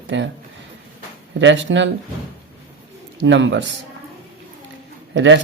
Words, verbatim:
सकते हैं। Rational numbers,